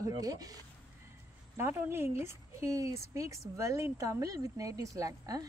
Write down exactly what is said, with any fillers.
Okay. No, not only English, he speaks well in Tamil with native slang. Huh?